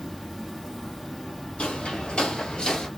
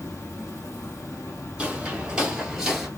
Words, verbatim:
(no speech)